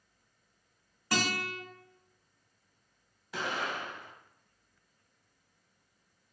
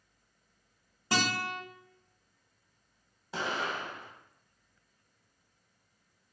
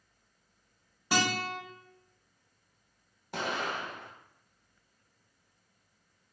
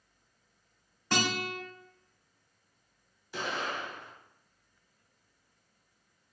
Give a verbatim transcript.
(no speech)